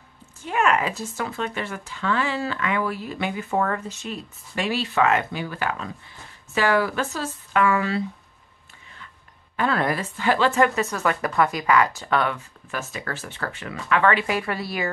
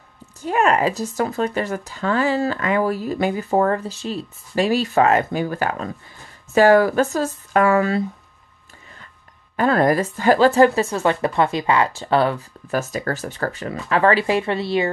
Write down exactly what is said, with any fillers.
yeah, I just don't feel like there's a ton. I will use maybe four of the sheets, maybe five, maybe with that one. So this was, um, I don't know, this, let's hope this was like the puffy patch of the sticker subscription. I've already paid for the year.